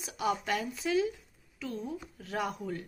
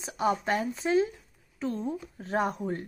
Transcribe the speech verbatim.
a pencil to Rahul.